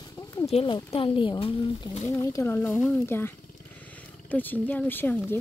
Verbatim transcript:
chỉ lột ta liều chẳng biết nói cho nó lâu hơn cha tôi chính ra tôi xem hình